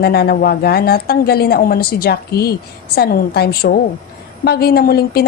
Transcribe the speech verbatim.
nananawagan na tanggalin na umano si Jackie sa noontime show. Bagay na muling pinag